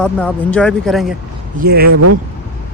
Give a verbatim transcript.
साथ में आप एंजॉय भी करेंगे। ये है वो